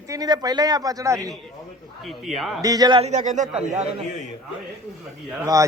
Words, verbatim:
ਕਿੰਨੀ ਦੇ ਪਹਿਲਾਂ ਹੀ ਆਪਾਂ ਚੜਾ ਦਿੱਤੀ ਕੀਤੀ ਆ ਡੀਜ਼ਲ ਵਾਲੀ ਦਾ ਕਹਿੰਦੇ ਘੱਲਿਆ ਨੇ ਵਾਹ